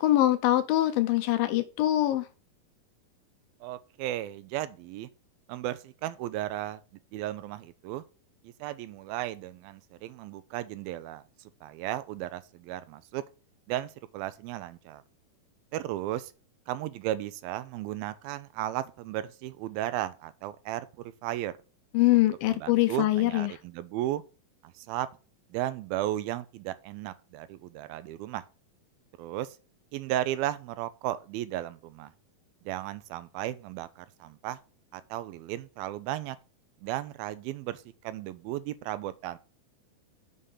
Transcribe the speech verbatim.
Aku mau tahu tuh tentang cara itu. Oke, jadi membersihkan udara di di dalam rumah itu bisa dimulai dengan sering membuka jendela supaya udara segar masuk dan sirkulasinya lancar. Terus, kamu juga bisa menggunakan alat pembersih udara atau air purifier Hmm, untuk air membantu purifier ya? menyaring debu, asap, dan bau yang tidak enak dari udara di rumah. Terus, hindarilah merokok di dalam rumah. Jangan sampai membakar sampah atau lilin terlalu banyak dan rajin bersihkan debu di perabotan.